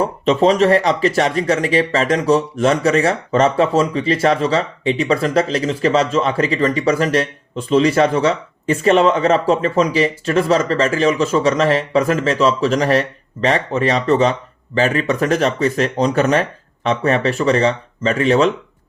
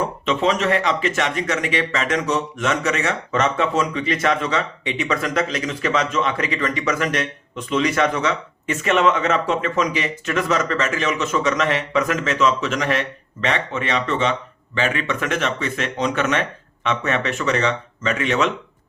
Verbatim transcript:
तो फोन जो है आपके चार्जिंग करने के पैटर्न को लर्न करेगा और आपका फोन क्विकली चार्ज होगा अस्सी परसेंट तक, लेकिन उसके बाद जो आखिरी के बीस परसेंट है वो स्लोली चार्ज होगा। इसके अलावा अगर आपको अपने फोन के स्टेटस बार पे बैटरी लेवल को शो करना है परसेंट में, तो आपको जाना है बैक और यहाँ पे होगा बैटरी परसेंटेज, आपको इसे ऑन करना है। आपको यहाँ पे शो करेगा बैटरी लेवल